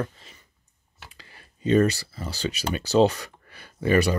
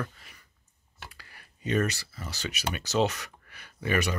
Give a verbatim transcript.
Here's, I'll switch the mix off. There's our